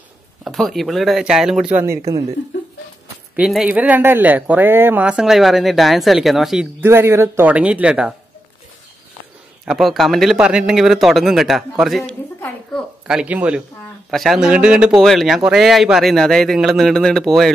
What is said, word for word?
അപ്പോൾ ഇവളുടെ ചായലും കുടിച്ച് വന്നിരിക്കുന്നുണ്ട്. പിന്നെ ഇവർ രണ്ടല്ലേ കുറെ മാസങ്ങളായി പറയുന്നത് ഡാൻസ് കളിക്കാന്ന്, പക്ഷെ ഇതുവരെ ഇവർ തുടങ്ങിയിട്ടില്ല കേട്ടാ. അപ്പൊ കമന്റിൽ പറഞ്ഞിട്ടുണ്ടെങ്കിൽ ഇവർ തുടങ്ങും കേട്ടാ, കുറച്ച് കളിക്കും പോലും. പക്ഷെ അത് നീണ്ടു നീണ്ടു പോവുള്ളൂ. ഞാൻ കുറെ ആയി പറയുന്നത്, അതായത് നിങ്ങൾ നീണ്ടു നീണ്ടു പോവുള്ളൂ.